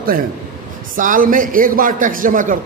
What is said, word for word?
हैं, साल में एक बार टैक्स जमा करते हैं।